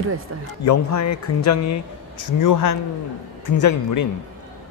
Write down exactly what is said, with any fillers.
했어요. 영화의 굉장히 중요한 등장인물인